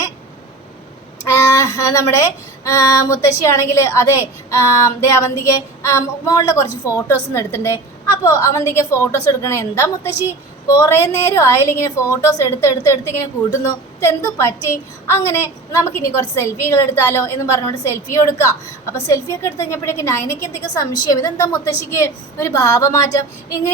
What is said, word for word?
നമ്മുടെ മുത്തശ്ശിയാണെങ്കിൽ അതെ ദേ അവന്തിക്ക് മോളുടെ കുറച്ച് ഫോട്ടോസ് ഒന്നും എടുത്തിട്ടുണ്ടേ. അപ്പോൾ അവന്തിക്ക് ഫോട്ടോസ് എടുക്കണേ. എന്താ മുത്തശ്ശി കുറേ നേരം ആയാലും ഇങ്ങനെ ഫോട്ടോസ് എടുത്ത് എടുത്ത് എടുത്ത് ഇങ്ങനെ കൂട്ടുന്നു, ഇതെന്ത് പറ്റി? അങ്ങനെ നമുക്കിനി കുറച്ച് സെൽഫികൾ എടുത്താലോ എന്ന് പറഞ്ഞുകൊണ്ട് സെൽഫി എടുക്കാം. അപ്പോൾ സെൽഫിയൊക്കെ എടുത്ത് കഴിഞ്ഞപ്പോഴേക്ക് നയനയ്ക്ക് എന്തൊക്കെ സംശയം, ഇതെന്താ മുത്തശ്ശിക്ക് ഒരു ഭാവമാറ്റം, ഇങ്ങനെ